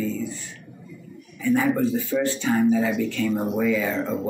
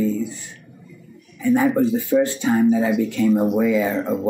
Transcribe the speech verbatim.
And that was the first time that I became aware of what